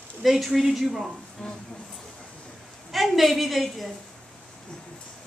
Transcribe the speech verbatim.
they treated you wrong. And maybe they did.